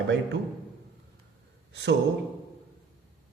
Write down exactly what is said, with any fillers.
by two. So